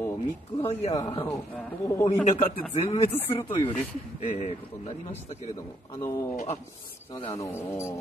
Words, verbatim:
ミックハイヤーをみんな買って全滅するというね、えー、ことになりましたけれども、あのー、あすみません、あのー